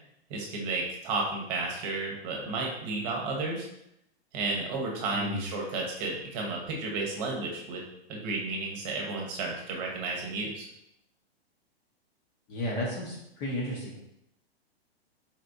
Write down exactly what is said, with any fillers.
This could make talking faster, but might leave out others. And over time, these Mm, shortcuts could become a picture based language with agreed meanings that everyone starts to recognize and use. yeah, that sounds pretty interesting.